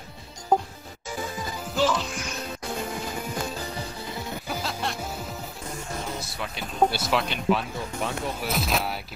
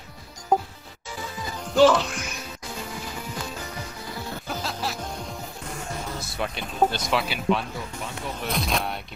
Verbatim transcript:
This fucking, this fucking bundle, bundle was, uh,